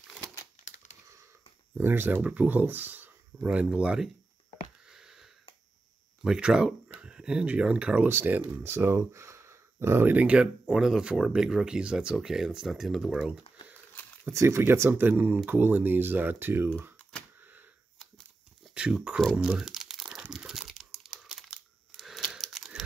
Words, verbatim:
And there's Albert Pujols, Ryan Vilade, Mike Trout, and Giancarlo Stanton. So uh, we didn't get one of the four big rookies. That's okay. That's not the end of the world. Let's see if we get something cool in these uh, two, two chrome.